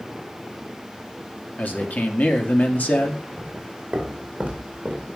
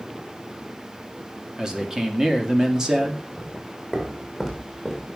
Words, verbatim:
As they came near, the men said,